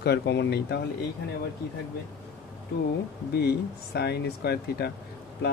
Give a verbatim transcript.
square common নেই, তাহলে এইখানে আবার কি থাকবে two B sine square theta